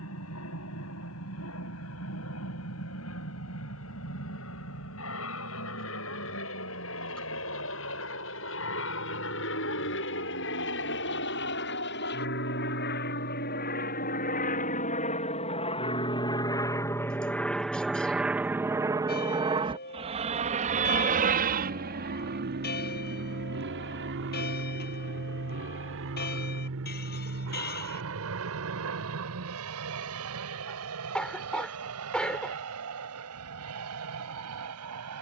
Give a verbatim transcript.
(no speech)